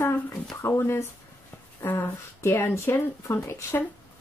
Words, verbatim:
ein braunes äh, Sternchen von Action.